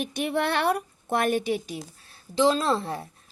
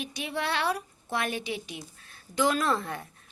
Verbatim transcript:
Quantitative है और qualitative दोनों है।